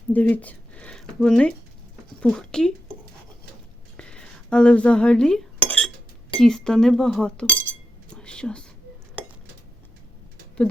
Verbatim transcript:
Дивіться, вони пухкі, але взагалі тіста небагато. Щас.